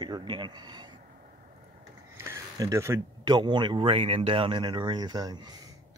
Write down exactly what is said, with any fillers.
again. And definitely don't want it raining down in it or anything.